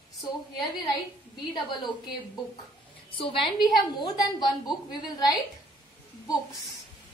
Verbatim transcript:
So here we write B double O K, book. So when we have more than one book, we will write books.